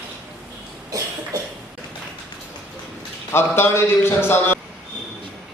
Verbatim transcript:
Abtani Division Sana